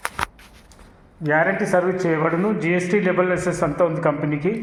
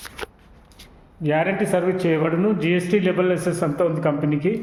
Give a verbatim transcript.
Guarantee service చేయబడును. GST label licence అంతా ఉంది కంపెనీకి.